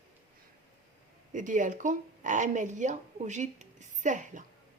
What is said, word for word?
نديالكم عملية وجد سهلة.